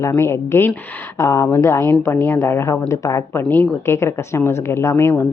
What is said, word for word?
எல்லாமே அகெயின் வந்து அயன் பண்ணி அந்த அழகாக வந்து பேக் பண்ணி கேட்குற கஸ்டமர்ஸுக்கு எல்லாமே வந்து